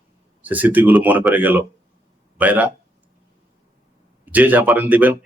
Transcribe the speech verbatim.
সে স্মৃতিগুলো মনে পড়ে গেল। ভাইরা, যে যা পারেন দিবেন।